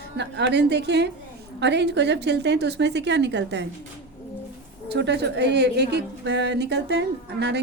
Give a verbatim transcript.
Orange देखिए, orange को जब छिलते हैं तो उसमें से क्या निकलता है? छोटा छोटा ये एक एक निकलता है नारंगी